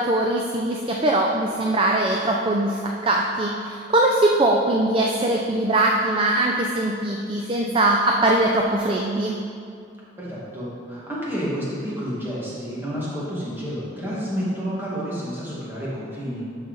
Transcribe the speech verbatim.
si rischia però di sembrare troppo distaccati. Come si può quindi essere equilibrati ma anche sentiti senza apparire troppo freddi? Perfetto. Anche questi piccoli gesti e un ascolto sincero trasmettono calore senza superare i confini.